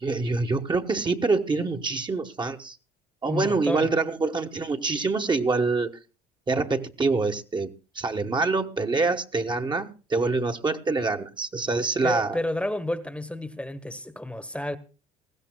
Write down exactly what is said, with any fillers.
Yo, yo, yo creo que sí, pero tiene muchísimos fans. O Mm, bueno, igual tal- Dragon Ball también tiene muchísimos e igual es repetitivo, este, sale malo, peleas, te gana, te vuelves más fuerte, le ganas. O sea, es Pero, la... pero Dragon Ball también son diferentes como saga.